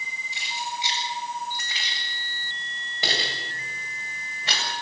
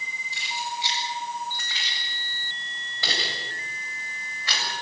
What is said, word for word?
(no speech)